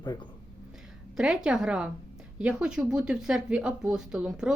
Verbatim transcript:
пекло. Третя гра. Я хочу бути в церкві апостолом,